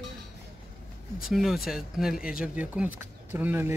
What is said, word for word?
نتمنوا تعجبنا الاعجاب ديالكم وتكثروا لنا